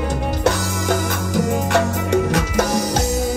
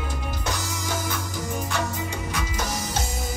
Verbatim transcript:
(no speech)